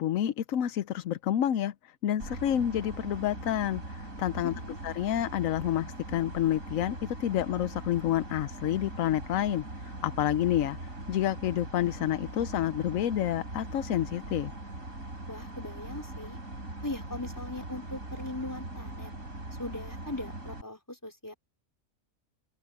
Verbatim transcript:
bumi itu masih terus berkembang ya, dan sering jadi perdebatan. Tantangan terbesarnya adalah memastikan penelitian itu tidak merusak lingkungan asli di planet lain. Apalagi nih ya, jika kehidupan di sana itu sangat berbeda atau sensitif. Wah, kebayang sih. Oh ya, kalau misalnya untuk perlindungan planet, sudah ada protokol khusus ya?